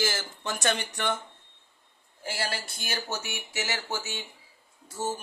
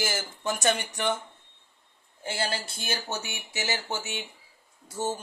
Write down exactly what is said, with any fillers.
পঞ্চামৃত, এখানে ঘিয়ের প্রদীপ, তেলের প্রদীপ, ধূপ